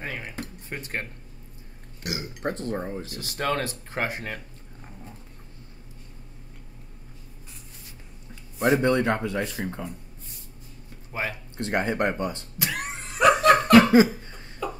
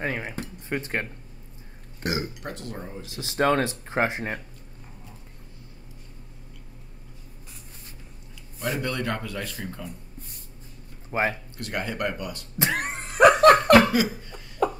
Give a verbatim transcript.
Anyway, food's good. Pretzels are always good. So Stone is crushing it. Why did Billy drop his ice cream cone? Why? Because he got hit by a bus.